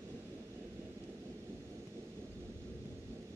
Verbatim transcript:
(no speech)